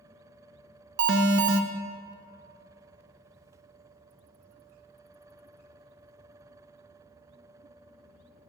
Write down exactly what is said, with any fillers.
(no speech)